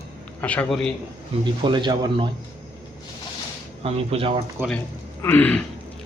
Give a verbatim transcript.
আশা করি বিফলে যাবার নয়। আমি পূজা পাঠ করে